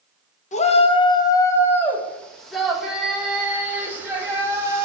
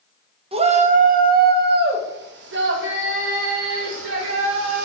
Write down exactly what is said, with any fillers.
Woo! Selfish Dragon!